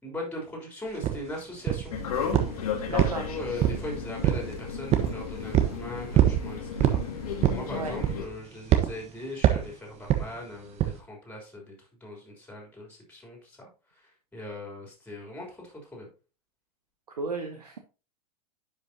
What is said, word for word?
une boîte de production, mais c'était une association. Crew, D'accord, euh, des fois, ils faisaient appel à des personnes pour leur donner un coup de main, gratuitement, et cetera. Moi, par ouais. exemple, euh, je les ai aidés, je suis allé faire barman, euh, mettre en place euh, des trucs dans une salle de réception, tout ça. Et euh, c'était vraiment trop, trop, trop bien. Cool.